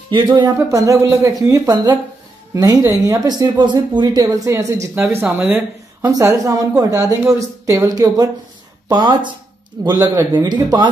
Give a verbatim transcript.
ये जो यहाँ पे पंद्रह गुल्लक रखी हुई है, पंद्रह नहीं रहेंगी यहाँ पे, सिर्फ और सिर्फ पूरी टेबल से यहाँ से जितना भी सामान है हम सारे सामान को हटा देंगे और इस टेबल के ऊपर पांच गुल्लक रख देंगे। ठीक है, पांच